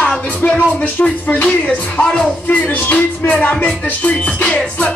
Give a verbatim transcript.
It's been on the streets for years. I don't fear the streets, man, I make the streets scared. Slept